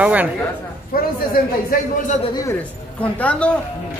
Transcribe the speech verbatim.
Ah, bueno. Fueron sesenta y seis bolsas de víveres, contando